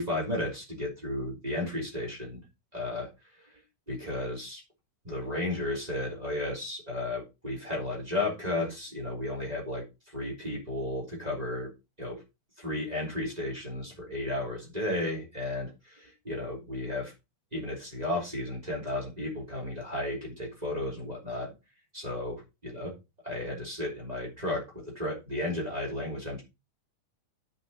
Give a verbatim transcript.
forty-five minutes to get through the entry station uh, because the ranger said, oh yes, uh, we've had a lot of job cuts. You know, we only have like three people to cover, you know, three entry stations for eight hours a day. And, you know, we have, even if it's the off season, ten thousand people coming to hike and take photos and whatnot. So, you know, I had to sit in my truck with the truck, the engine idling, which I'm